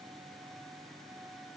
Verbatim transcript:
(no speech)